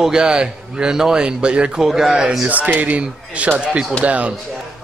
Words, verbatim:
Cool guy. You're annoying, but you're a cool guy, and your skating shuts people down.